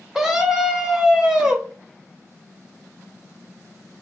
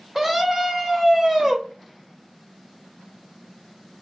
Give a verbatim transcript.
(no speech)